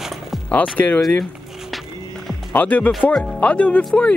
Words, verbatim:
I'll skate with you. I'll do it before. I'll do it before you.